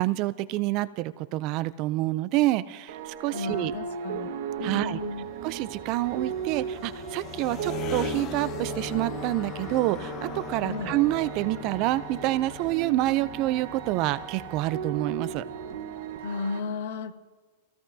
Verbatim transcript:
感情的になってることがあると思うので、少ああ、し確かに。うはい、ん。少し時間を置いて、あ、さっきはちょっとヒートアップしてしまったんだけど、後からはい。考えてみたら、みたいなそういう前置きを言うことは結構あると思います。ああ。